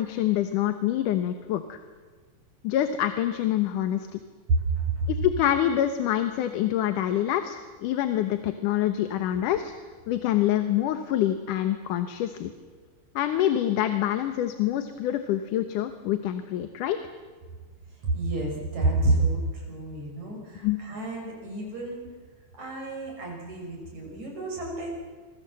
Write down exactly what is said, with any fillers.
connection does not need a network, just attention and honesty. If we carry this mindset into our daily lives, even with the technology around us, we can live more fully and consciously. And maybe that balance is most beautiful future we can create, right? Yes, that's so true, you know. And even I agree with you. You know, sometimes